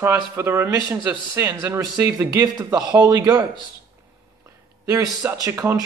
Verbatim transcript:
Christ for the remissions of sins and receive the gift of the Holy Ghost. There is such a contrast.